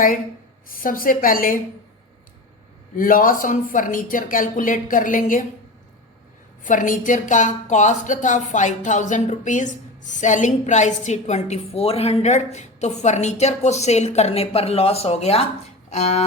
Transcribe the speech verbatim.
Side सबसे पहले loss on furniture calculate कर लेंगे। फर्नीचर का कॉस्ट था five thousand rupees, selling price थी ट्वेंटी फोर हंड्रेड, तो फर्नीचर को सेल करने पर लॉस हो गया